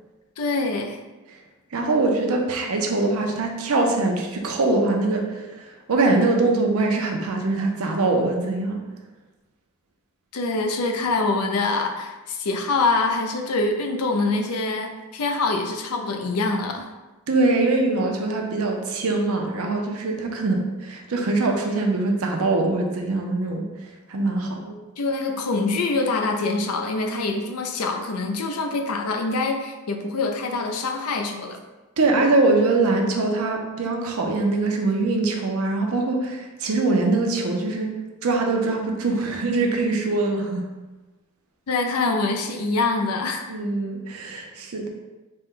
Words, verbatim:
然后我觉得排球的话，是他跳起来去去扣的话，那个我感觉那个动作我也是很怕，就是他砸到我会怎样。对，所以看来我们的喜好啊，还是对于运动的那些偏好也是差不多一样的。对，因为羽毛球它比较轻嘛，然后就是它可能就很少出现，比如说砸到我或者怎样的那种，还蛮好。就那个恐惧就大大减少了，因为它也是这么小，可能就算被打到，应该也不会有太大的伤害什么的。对，而且我觉得篮球它比较考验那个什么运球啊，然后包括其实我连那个球就是抓都抓不住，这是可以说的吗？对，看来我们是一样的。嗯，是的。